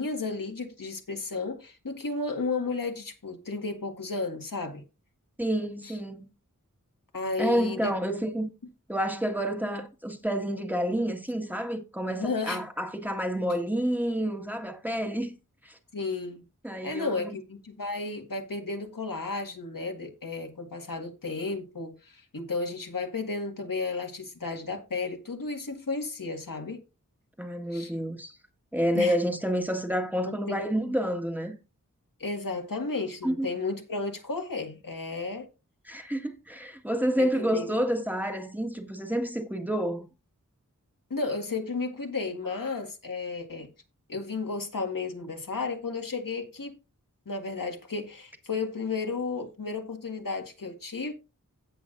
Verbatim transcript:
ali de, de expressão do que uma, uma mulher de, tipo, trinta e poucos anos, sabe? Sim, sim. É, Aí, então, eu depois... fico. Eu acho que agora tá os pezinhos de galinha, assim, sabe? Começa a, a ficar mais molinho, sabe? A pele. Sim. Aí É, não, é que eu. a gente vai, vai perdendo colágeno, né, de- é, com o passar do tempo. Então, a gente vai perdendo também a elasticidade da pele. Tudo isso influencia, sabe? Ai, meu Deus. É, né? A gente também só se dá conta Não quando vai tem... mudando, né? Exatamente, não tem muito para onde correr. É Você sempre gostou dependendo. dessa área, assim? Tipo, você sempre se cuidou? Não, eu sempre me cuidei, mas é, eu vim gostar mesmo dessa área quando eu cheguei aqui, na verdade, porque foi a primeiro, primeira oportunidade que eu tive.